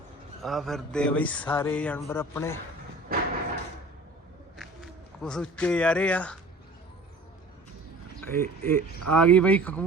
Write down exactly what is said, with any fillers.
ਆ ਫਿਰਦੇ ਬਈ ਸਾਰੇ ਜਾਨਵਰ ਆਪਣੇ, ਕੁਛ ਉੱਚੇ ਜਾ ਰਹੇ ਆ। ਇਹ ਆ ਗਈ ਬਈ